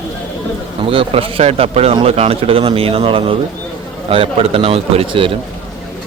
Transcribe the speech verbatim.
നമുക്ക് ഫ്രഷായിട്ട് അപ്പോഴേ നമ്മൾ കാണിച്ചെടുക്കുന്ന മീനെന്ന് പറയുന്നത് അവരെപ്പോഴും തന്നെ നമുക്ക് പൊരിച്ച് തരും.